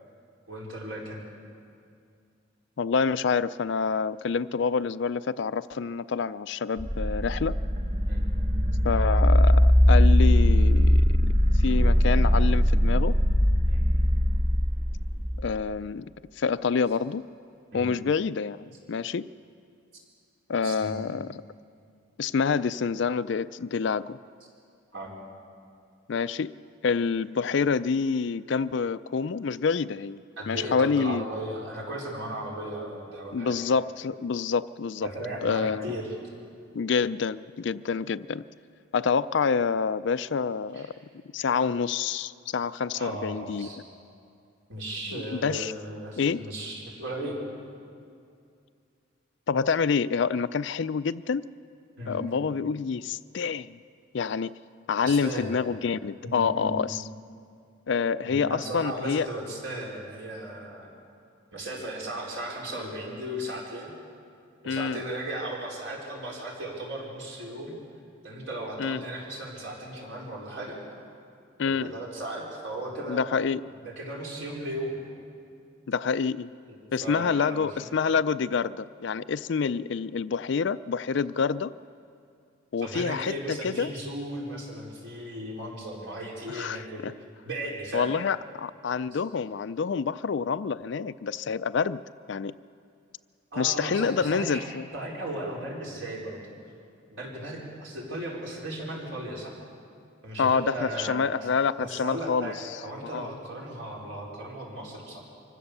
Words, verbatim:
وانتر لكن. والله مش عارف، انا كلمت بابا الاسبوع اللي فات وعرفته ان انا طالع مع الشباب رحله، فقال لي في مكان علم في دماغه آم، في ايطاليا برضو، ومش بعيده يعني، ماشي. آه، اسمها دي سنزانو دي, دي لاجو، اه. ماشي. البحيره دي جنب كومو، مش بعيده هي، قد ماشي، ايه طب حوالي. بالعربية؟ انا كويس، انا معانا عربية قد قد ايه؟ بالظبط بالظبط بالظبط هتريح معانا آه، كتير. جدا جدا جدا. أتوقع يا باشا ساعة ونص، ساعة وخمسة وأربعين اه، دقيقة مش بس. آه، إيه؟ مش مش قليل. طب هتعمل إيه؟ هو المكان حلو جدا. آه، مم. بابا بيقول يستاهل، يعني علم في تستاهل. دماغه جامد. آه آه بس آه هي هي أصلا الصراحة لازم هي تبقى تستاهل، لأن هي مسافة، هي ساعة ساعة خمسة وأربعين دي وساعتين، وساعتين مم راجع، أربع ساعات، أربع ساعات يعتبر نص يوم. لأن أنت لو هتقضي مم هناك مثلا ساعتين كمان ولا حاجة، ولا مم ثلاث ساعات، فهو ده كده حقيقي، ده كده نص يوم ليوم. ده حقيقي. ف اسمها لاجو اسمها لاجو دي جاردا، يعني اسم ال- ال- البحيرة بحيرة جاردا، طب وفيها هناك ايه حتة مثلا؟ في كده. نزول مثلا، في منظر معين، في ايه هناك؟ ولا بعد والله فاهم؟ ع- عندهم عندهم بحر ورملة هناك، بس هيبقى برد يعني، اه مستحيل صحيح نقدر ننزل صحيح فيه. صحيح، هو هو برد ازاي برضه؟ برد برد، اصل ايطاليا، اصل ده شمال ايطاليا صح؟ فمش اه، ده هتبقى. احنا في الشمال، احنا لا لا، احنا في بس الشمال اقول لك حاجه، خالص. هو انت لو اه هتقارنها لو هتقارنها بمصر صح؟